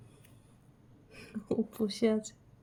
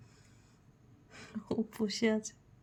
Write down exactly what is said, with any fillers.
ও বসে আছে।